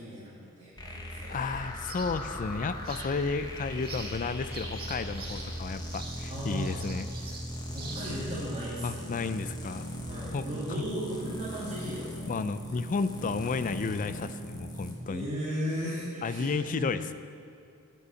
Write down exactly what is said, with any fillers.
ああ、そうっすね。やっぱそれで言うと無難ですけど、北海道の方とかはやっぱいいですね。北海道行ったことないであ、す。ないんですか。ほどう、どんな感じで広いんですか？まあ、あの、日本とは思えない雄大さっすね、もう本当に。ええありえんひどいです。